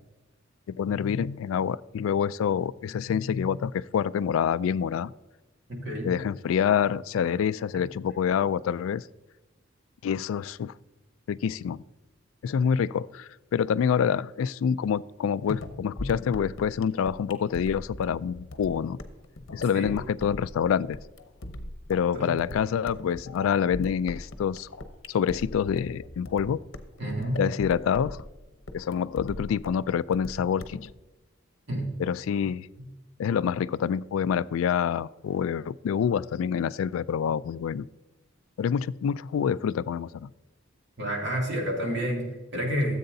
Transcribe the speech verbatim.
de poner a hervir en agua y luego eso, esa esencia que botas, que es fuerte, morada, bien morada, Ok. se deja enfriar, se adereza, se le echa un poco de agua tal vez y eso es uf, riquísimo. Eso es muy rico. Pero también ahora es un, como, como, pues, como escuchaste, pues puede ser un trabajo un poco tedioso para un jugo, ¿no? Eso lo venden más Sí, que todo en restaurantes. Pero para la casa, pues ahora la venden en estos sobrecitos de, en polvo, ya ujú, deshidratados, que son otros de otro tipo, ¿no? Pero le ponen sabor chicha. Pero ujú. sí, es de lo más rico. También jugo de maracuyá, jugo de, de uvas también en la selva he probado, muy bueno. Pero hay mucho, mucho jugo de fruta comemos acá. Ah, sí, acá también. Mira que